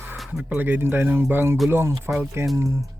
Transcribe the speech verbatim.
nagpalagay din tayo ng bagong gulong, Falcon